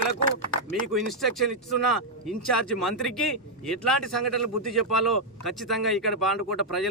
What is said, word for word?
మీకు ఇన్స్ట్రక్షన్ ఇస్తున్న ఇన్ఛార్జ్ మంత్రికి ఎట్లాంటి సంఘటనలు బుద్ధి చెప్పాలో ఖచ్చితంగా ఇక్కడ పాండుకోట ప్రజలు